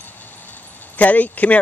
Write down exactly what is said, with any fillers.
Teddy, come here.